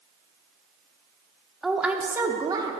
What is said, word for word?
Oh, I'm so glad.